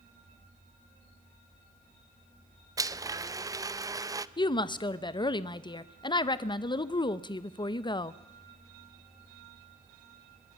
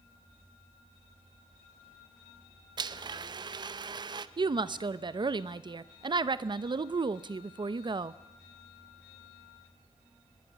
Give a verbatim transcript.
You must go to bed early, my dear, and I recommend a little gruel to you before you go.